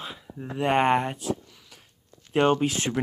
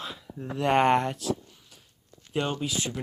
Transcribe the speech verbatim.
that they'll be super